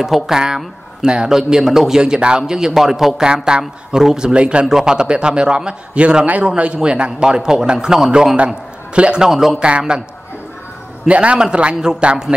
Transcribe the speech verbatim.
โภคกามเนี่ยโดยเมียนมนุษย์ยังจะดาวยังยังบริโภคกามตามรูปสำเร็จเคลื่อนรัวพอตะเปียทำให้ร้อนไหมยังเราไงรู้ในชั่วโมงดังบริโภคดังขนมดวงดังเพลขนมดวงกามดังเนี่ยนะมันสลายรูปตามใน